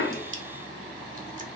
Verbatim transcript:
(no speech)